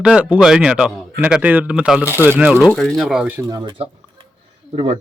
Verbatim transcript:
ഇത് പൂ കഴിഞ്ഞ കേട്ടോ, പിന്നെ കട്ട് ചെയ്തിട്ട് തളിർത്ത് വരുന്നേ ഉള്ളൂ. കഴിഞ്ഞ പ്രാവശ്യം ഞാൻ വെച്ച ഒരു